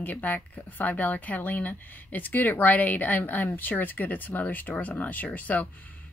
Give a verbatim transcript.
get back five dollar Catalina. It's good at Rite Aid. I'm, I'm sure it's good at some other stores. I'm not sure. So